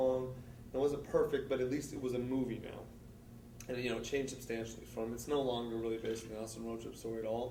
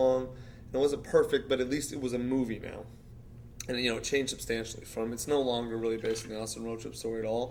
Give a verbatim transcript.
long. It wasn't perfect, but at least it was a movie now. And, you know, it changed substantially from, it's no longer really based on the Alison Road Trip story at all.